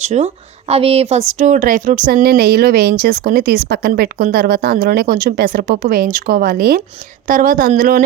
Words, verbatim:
అవి first dry fruits అన్నీ నెయ్యిలో వేయించేసుకొని తీసి పక్కన పెట్టుకున్న తర్వాత అందులోనే కొంచెం పెసరపప్పు వేయించుకోవాలి. తర్వాత అందులోనే